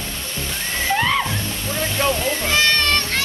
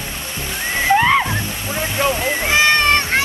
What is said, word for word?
We're gonna go over.